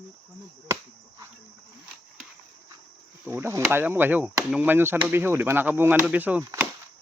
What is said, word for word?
Ito na, kung kaya mo kayo. Inuman yung sa lubis, di ba nakabungan lubis?